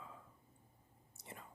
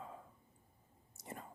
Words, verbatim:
you know,